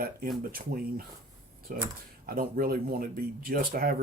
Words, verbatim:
in between. So I don't really want to be just a high